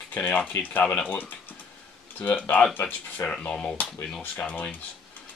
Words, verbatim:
kind of arcade cabinet look to it, but I, I just prefer it normal with no scan lines.